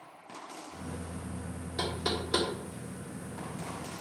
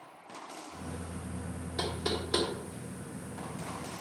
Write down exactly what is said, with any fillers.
(no speech)